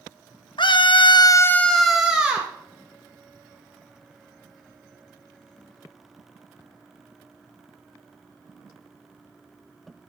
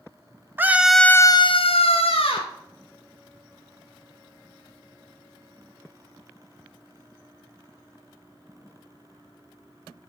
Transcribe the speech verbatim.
(no speech)